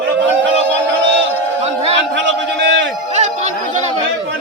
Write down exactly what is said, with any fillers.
পান ফেলো পান ফেলো পান ফেলো পিছনে